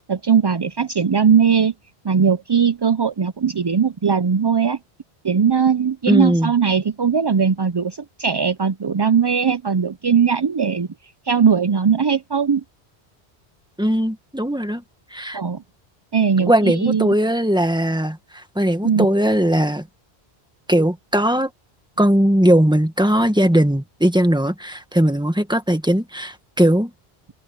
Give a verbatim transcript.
tập trung vào để phát triển đam mê, mà nhiều khi cơ hội nó cũng chỉ đến một lần thôi ấy. Đến uh, những năm Ừm. sau này thì không biết là mình còn đủ sức trẻ, còn đủ đam mê hay còn đủ kiên nhẫn để theo đuổi nó nữa hay không. Ừm, đúng rồi đó. Ồ, nên là nhiều Quan điểm của khi tôi á là quan điểm của ừm, tôi á là kiểu có con dù mình có gia đình đi chăng nữa thì mình vẫn phải có tài chính, kiểu